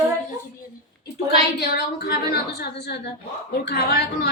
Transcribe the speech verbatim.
একটু খাই দে, ওরকম খাবে না তো সাদা সাদা, ওর খাবার এখন